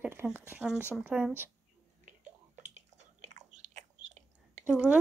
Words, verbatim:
get confused sometimes. Dude,